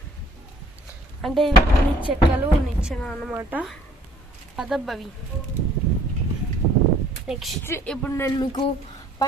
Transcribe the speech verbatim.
అంటే ఇవి చెక్కలు నిచ్చెన అన్నమాట పదబ్బవి. నెక్స్ట్ ఇప్పుడు నేను మీకు